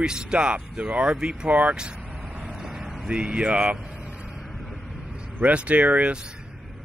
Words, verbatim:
We stopped the R V parks, the uh, rest areas,